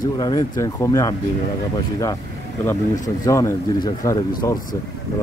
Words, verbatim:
Sicuramente è encomiabile la capacità dell'amministrazione di ricercare risorse